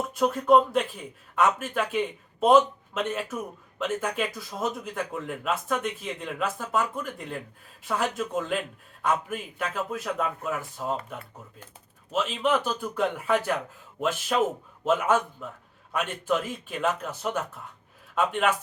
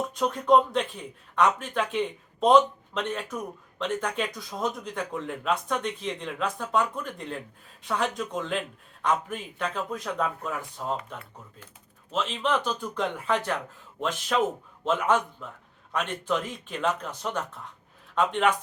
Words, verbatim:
চোখে কম দেখে, আপনি তাকে পথ মানে একটু মানে তাকে একটু সহযোগিতা করলেন, রাস্তা দেখিয়ে দিলেন, রাস্তা পার করে দিলেন, সাহায্য করলেন, আপনি টাকা পয়সা দান করার সওয়াব দান করবেন। ওয়া ইমাতাতুকাল হাজার ওয়াশ শাওক ওয়াল আযমা আনিত তরিক লাকা সাদাকা, আপনি রাস্তা